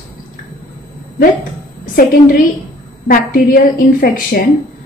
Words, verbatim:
With secondary bacterial infection,